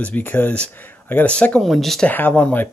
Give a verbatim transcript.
is because I got a second one just to have on my